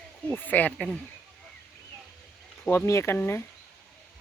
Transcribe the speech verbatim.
คู่แฝดกันผัวเมียกันนะ